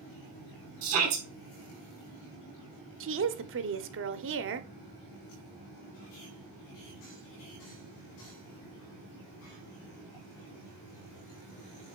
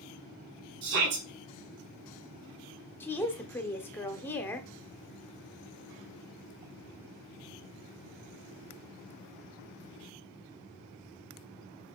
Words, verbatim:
Shit! She is the prettiest girl here.